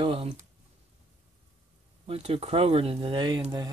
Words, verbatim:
So, um, went to Kroger today and they